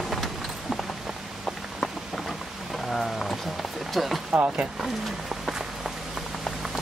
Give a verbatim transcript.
啊，对了。啊 ，OK。